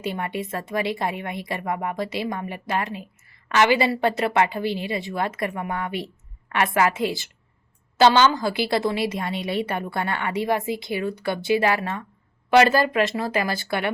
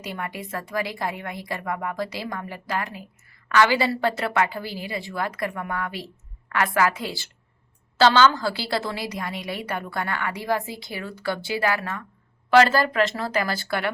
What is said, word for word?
તે માટે સત્વરે કાર્યવાહી કરવા બાબતે મામલતદારને આવેદનપત્ર પાઠવીને રજૂઆત કરવામાં આવી। આ સાથે જ તમામ હકીકતોને ધ્યાને લઈ તાલુકાના આદિવાસી ખેડૂત કબજેદારના પડતર પ્રશ્નો તેમજ કલમ